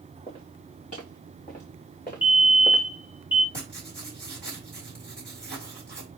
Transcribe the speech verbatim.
(no speech)